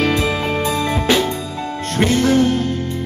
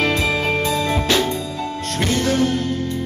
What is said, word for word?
Schweden